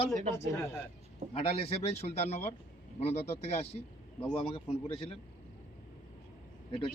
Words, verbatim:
Ghatal SF Sultannagar বন দপ্তর থেকে আসছি। বাবু আমাকে ফোন করেছিলেন।